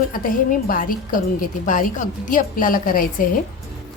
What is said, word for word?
आता हे मी बारीक करून घेते. बारीक अगदी आपल्याला करायचं आहे.